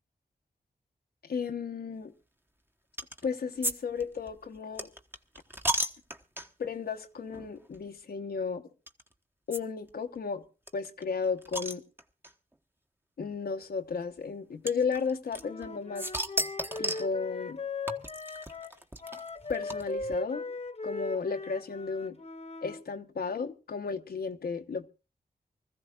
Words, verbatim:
Em, pues así, sobre todo como prendas con un diseño único, como pues creado con nosotras. En- pues yo la verdad estaba pensando más tipo personalizado, como la creación de un estampado, como el cliente lo